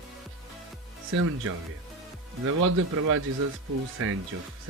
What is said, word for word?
Sędziowie. Zawody prowadzi zespół sędziów.